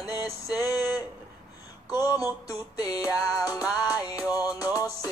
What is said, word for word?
Como tú te amas, yo no sé.